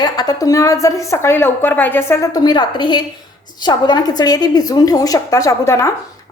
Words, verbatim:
आता तुम्हाला जर सकाळी लवकर पाहिजे असेल तर तुम्ही रात्री हे साबुदाणा खिचडी आहे ती भिजवून ठेवू शकता साबुदाणा